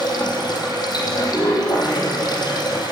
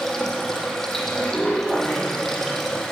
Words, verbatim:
(no speech)